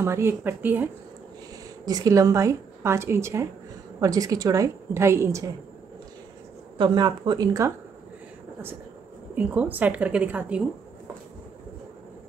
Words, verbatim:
हमारी एक पट्टी है जिसकी लंबाई पाँच इंच है और जिसकी चौड़ाई ढाई इंच है। तो मैं आपको इनका इनको सेट करके दिखाती हूँ।